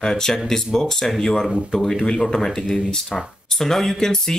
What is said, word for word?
uh, check this box and you are good to go. It will automatically restart. So now you can see